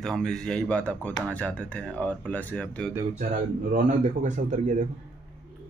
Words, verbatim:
तो हम यही बात आपको बताना चाहते थे। और प्लस अब देखो जरा रौनक देखो कैसा उतर गया, देखो